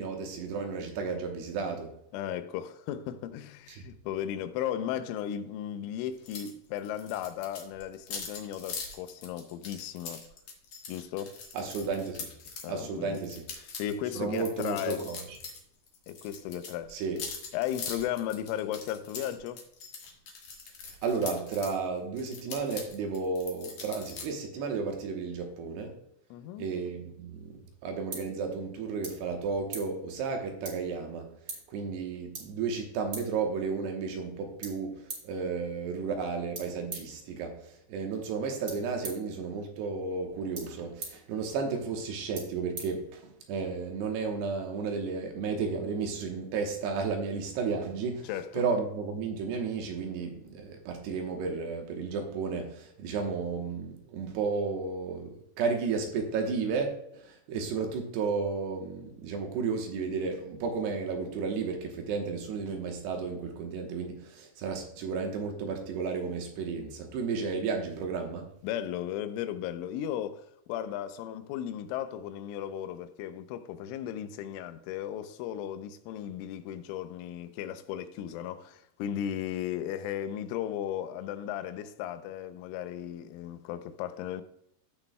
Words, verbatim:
Adesso si ritrova in una città che ha già visitato. Ah, ecco, poverino. Però immagino i mh, biglietti per l'andata nella destinazione ignota costino pochissimo, giusto? Assolutamente sì, ah, assolutamente sì. Perché questo Sono che molto, attrae. Molto è questo che attrae. Sì. Hai in programma di fare qualche altro viaggio? Allora, tra due settimane devo, tra anzi tre settimane devo partire per il Giappone. Uh-huh. E abbiamo organizzato un tour che fa la Tokyo, Osaka e Takayama, quindi due città metropoli, una invece un po' più eh, rurale, paesaggistica. Eh, non sono mai stato in Asia, quindi sono molto curioso, nonostante fossi scettico perché eh, non è una, una delle mete che avrei messo in testa alla mia lista viaggi, certo. Però mi hanno convinto i miei amici, quindi eh, partiremo per, per il Giappone, diciamo un po' carichi di aspettative e soprattutto diciamo curiosi di vedere un po' com'è la cultura lì, perché effettivamente nessuno di noi è mai stato in quel continente, quindi sarà sicuramente molto particolare come esperienza. Tu invece hai viaggi in programma? Bello, è vero bello. Io guarda, sono un po' limitato con il mio lavoro perché purtroppo facendo l'insegnante ho solo disponibili quei giorni che la scuola è chiusa, no? Quindi eh, mi trovo ad andare d'estate magari in qualche parte nel